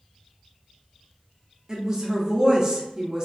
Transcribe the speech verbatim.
It was her voice he was